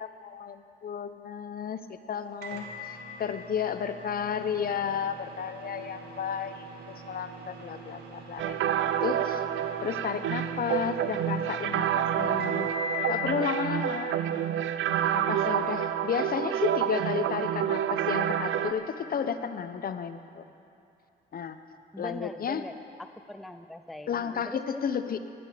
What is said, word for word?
mau mindfulness, kita mau kerja, berkarya, berkarya yang baik, terus melakukan bla bla bla bla itu, terus tarik nafas dan rasain nafasnya. Gak perlu lama-lama. Nafasnya udah, biasanya sih tiga kali tarikan nafas yang teratur itu kita udah tenang, udah mindful. Nah, selanjutnya bener, bener. Aku pernah ngerasain. Langkah itu tuh lebih